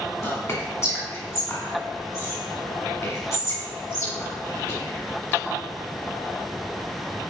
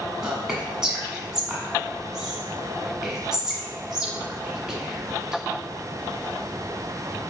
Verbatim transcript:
Look into its eyes. It sees right here.